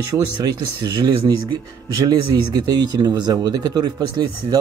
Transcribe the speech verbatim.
Началось строительство железоизготовительного завода, который впоследствии дал